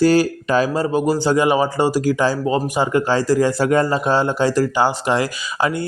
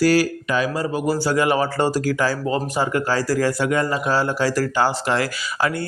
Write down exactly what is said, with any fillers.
ते टायमर बघून सगळ्याला वाटलं होतं की टाईम बॉम्बसारखं काहीतरी आहे. सगळ्यांना कळालं काहीतरी टास्क आहे आणि